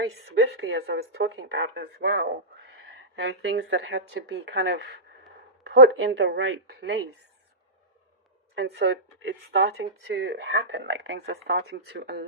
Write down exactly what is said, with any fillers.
very swiftly, as I was talking about as well. There are things that had to be kind of put in the right place. And so it's starting to happen, like things are starting to align.